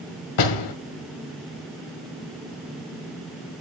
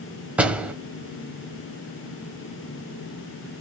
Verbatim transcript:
(no speech)